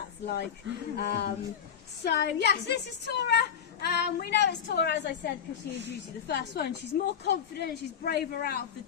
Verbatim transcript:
That's like. Um, so yes, this is Tora. Um, we know it's Tora, as I said, because she is usually the first one. She's more confident, she's braver out of the